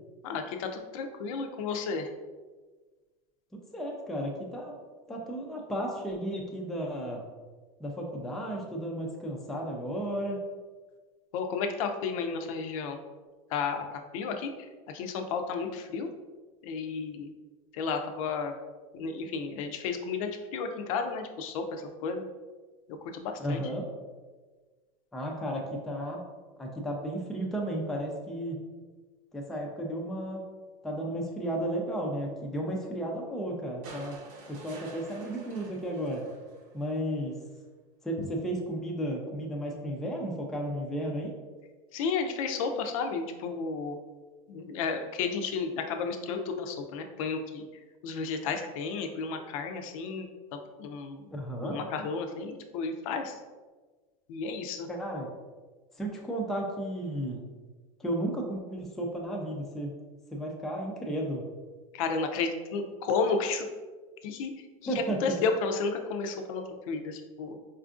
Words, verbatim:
Ah, aqui tá tudo tranquilo e com você? Tudo certo, cara. Aqui tá, tá tudo na paz. Cheguei aqui da, da faculdade, tô dando uma descansada agora. Pô, como é que tá o clima aí na sua região? Tá, tá frio aqui? Aqui em São Paulo tá muito frio e, sei lá, tava... Enfim, a gente fez comida de frio aqui em casa, né? Tipo sopa, essas coisas. Eu curto bastante. Aham. Ah, cara, aqui tá, aqui tá bem frio também. Parece que, que essa época deu uma, tá dando uma esfriada legal, né? Aqui deu uma esfriada boa, cara. Tá, o pessoal tá até saindo de blusa aqui agora. Mas você fez comida, comida mais pro inverno, focada no inverno aí? Sim, a gente fez sopa, sabe? Tipo, é, que a gente acaba misturando tudo na sopa, né? Põe o que, os vegetais que tem, e põe uma carne assim, um, um Aham. macarrão assim, tipo, e faz. E é isso. Cara, se eu te contar que que eu nunca comi sopa na vida. Você, você vai ficar incrédulo. Cara, eu não acredito em como. O que, que, que que aconteceu pra você nunca comer sopa na sua vida? Tipo,